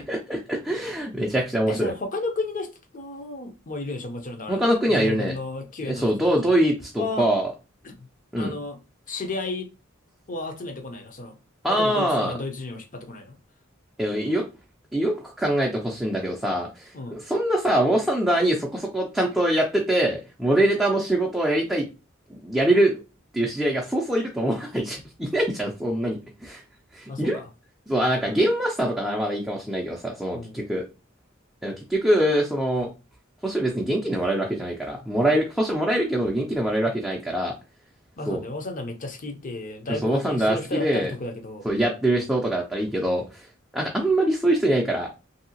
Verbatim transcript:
めちゃくちゃ面白い。他の国の人もいるでしょ、もちろん。他の国はいるね。え、そう、ド、ドイツとか、うん、あの知り合いを集めてこないの、そのあドイツ人を引っ張ってこないの。え、よよく考えてほしいんだけどさ、うん、そんなさ、オーサンダーにそこそこちゃんとやってて、モデレーターの仕事をやりたい、やれるっていう知り合いがそうそういると思わないじゃん。いないじゃん、そんなに。まあ、いるそう、あ、なんかゲームマスターとかならまだいいかもしれないけどさ、その結局、結局、その、報酬別に現金でもらえるわけじゃないから、もらえる、報酬もらえるけど、現金でもらえるわけじゃないから、まあそうね、オーサンダーめっちゃ好きって、そう、オーサンダー好きで、そう、やってる人とかだったらいいけど、なんかあんまりそういう人いないから、